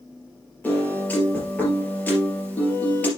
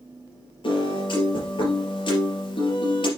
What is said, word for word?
(no speech)